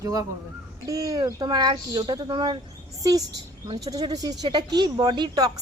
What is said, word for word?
যোগা করবে। তোমার আর কি ওটা তো তোমার সিস্ট, মানে ছোট ছোট সিস্ট, সেটা কি বডি টক্স